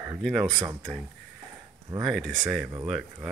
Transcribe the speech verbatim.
or you know something. I hate to say it, but look.